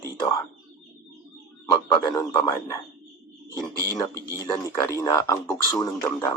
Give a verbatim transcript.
dito. Magpaganon pa man, hindi napigilan ni Karina ang bugso ng damdamin.